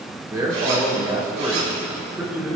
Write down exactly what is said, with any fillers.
There followed lap three.